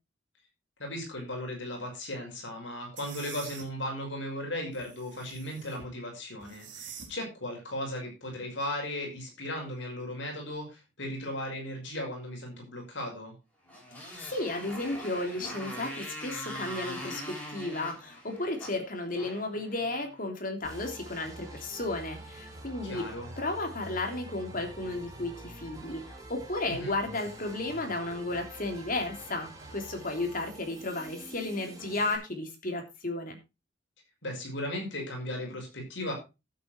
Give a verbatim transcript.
Capisco il valore della pazienza, ma quando le cose non vanno come vorrei perdo facilmente la motivazione. C'è qualcosa che potrei fare ispirandomi al loro metodo per ritrovare energia quando mi sento bloccato? Sì, ad esempio gli scienziati spesso cambiano prospettiva oppure cercano delle nuove idee confrontandosi con altre persone. Quindi Chiaro? prova a parlarne con qualcuno di cui ti fidi oppure Mhm. guarda il problema da un'angolazione diversa. Questo può aiutarti a ritrovare sia l'energia che l'ispirazione. Beh, sicuramente cambiare prospettiva